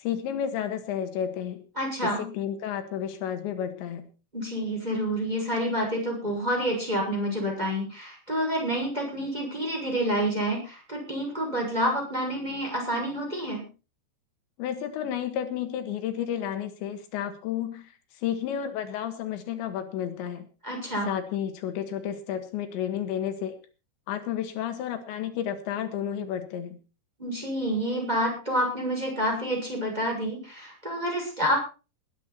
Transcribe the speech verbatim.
सीखने में ज़्यादा सहज रहते हैं। अच्छा। इससे टीम का आत्मविश्वास भी बढ़ता है। जी, ज़रूर। ये सारी बातें तो बहुत ही अच्छी आपने मुझे बताई। तो अगर नई तकनीकें धीरे-धीरे लाई जाएँ, तो टीम को बदलाव अपनाने में आसानी होती है? वैसे तो नई तकनीकें धीरे-धीरे लाने से स्टाफ को सीखने और बदलाव समझने का वक्त मिलता है। अच्छा। साथ ही छोटे-छोटे स्टेप्स में ट्रेनिंग देने से आत्मविश्वास और अपनाने की रफ्तार दोनों ही बढ़ते हैं। जी, ये बात तो आपने मुझे काफ़ी अच्छी बता दी। तो अगर स्टाफ